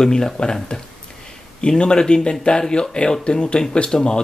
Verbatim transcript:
duemilaquaranta. Il numero di inventario è ottenuto in questo modo.